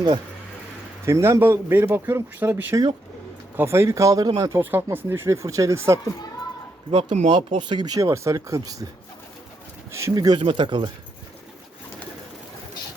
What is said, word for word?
Teminden beri bakıyorum kuşlara bir şey yok. Kafayı bir kaldırdım hani toz kalkmasın diye şurayı fırçayla ıslattım. Bir baktım muha posta gibi bir şey var sarı kılpsli. Şimdi gözüme takıldı.